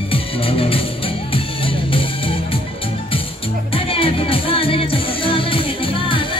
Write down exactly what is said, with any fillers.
大家不打吧，大家怎么吧？大家给的吧？